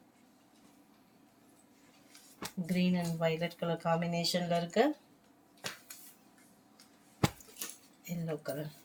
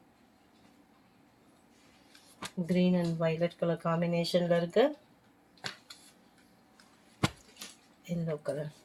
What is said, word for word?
Green and violet colour காம்பினேஷனில் இருக்கு. Yellow colour